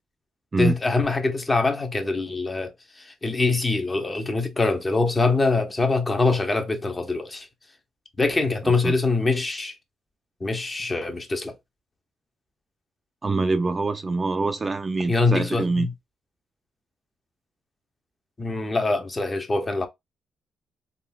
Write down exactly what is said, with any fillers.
امم. اهم حاجه تسلا عملها كان الاي سي الالترناتيف كارنت، اللي هو بسببنا بسببها الكهرباء شغاله في بيتنا لغايه دلوقتي. لكن كان توماس بالظبط. اديسون مش مش مش تسلا. اما اللي يبقى هو سلم، هو هو سرقها من مين؟ يلا سرق نديك الفكره من سؤال. مين؟ مم، لا لا ما سرقهاش، هو فعلا لا.